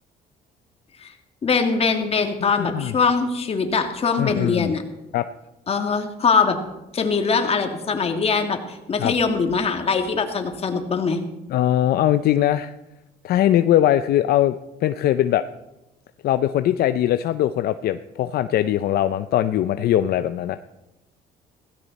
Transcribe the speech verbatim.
เบนเบนเบนตอนแบบอืมช่วงชีวิตอะช่วงเบนอืมอืมอืมเรียนอะครับเออพอแบบจะมีเรื่องอะไรแบบสมัยเรียนแบบมัธยมหครับรือมหาลัยที่แบบสนุกสนุกบ้างไหมอ๋อเอาจริงๆนะถ้าให้นึกไวๆคือเอาเป็นเคยเป็นแบบเราเป็นคนที่ใจดีแล้วชอบโดนคนเอาเปรียบเพราะความใจดีของเรามั้งตอนอยู่มัธยมอะไรแบบนั้นอะ